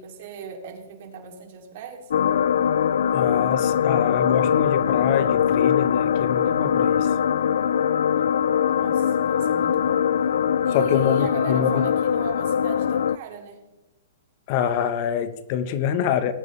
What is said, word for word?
Você é de frequentar bastante as praias? Ah, s- ah, eu gosto muito de praia, de trilha, né? Aqui é muito bom para isso. Nossa, deve ser muito bom. Só que eu E a não, eu galera fala que não, não é uma cidade tão cara, né? ah, então te enganaram.